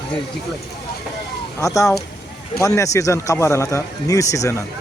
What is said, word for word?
आता पोन्ने सीजन काबार आता न्यू सीजन